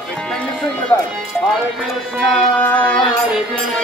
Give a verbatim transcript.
Then you sing with us. Hare Krishna, Hare Krishna.